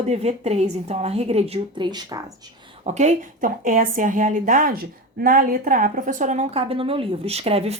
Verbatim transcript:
dever três, então ela regrediu três casas, ok? Então, essa é a realidade na letra A. Professora, não cabe no meu livro. Escreve